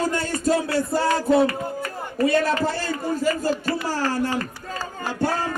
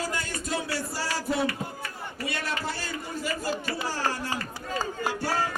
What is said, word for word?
Una isithombe sakho uyela pha einkundleni zokuxhumana.